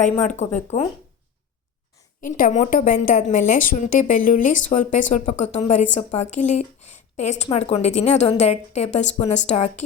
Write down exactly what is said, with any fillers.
Fry ಮಾಡ್ಕೋಬೇಕು. ಇನ್ನು tomato ಬೆಂದಾದಮೇಲೆ ಶುಂಠಿ ಬೆಳ್ಳುಳ್ಳಿ ಸ್ವಲ್ಪ ಸ್ವಲ್ಪ ಕೊತ್ತಂಬರಿ ಸೊಪ್ಪು ಹಾಕಿ ಇಲ್ಲಿ ಪೇಸ್ಟ್ ಮಾಡ್ಕೊಂಡಿದ್ದೀನಿ. ಅದೊಂದು ಎರಡು ಟೇಬಲ್ ಸ್ಪೂನಷ್ಟು ಹಾಕಿ